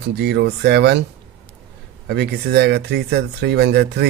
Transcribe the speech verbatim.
zero seven, अभी किसी जाएगा थ्री से, थ्री बन जाए थ्री